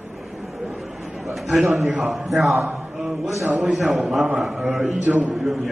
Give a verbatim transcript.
台长你好，你好。呃，我想问一下我妈妈，呃，一九五六年